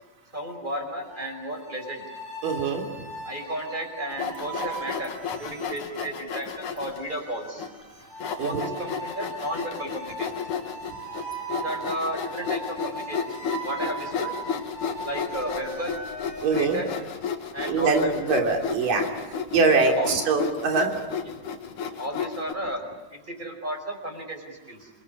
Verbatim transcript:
sound warmer and more pleasant. Mm-hmm. Eye contact and posture matter during face-to-face interactions or video calls. So this comes in the non-verbal communication. These are the different types of communication what I have discussed, like uh, verbal, written, Mm-hmm. and non-verbal. Non-verbal, yeah. You're So right. all, So, uh-huh. all these are uh, integral parts of communication skills.